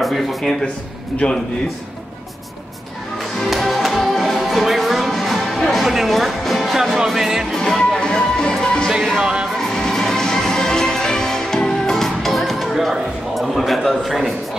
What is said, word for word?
Our beautiful campus, enjoying the views. It's the weight room, you know, putting in work. Shout out to our man Andrew Jones out here, making it all happen. We are. I'm gonna vet the training.